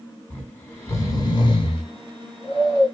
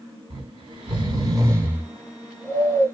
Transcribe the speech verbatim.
(no speech)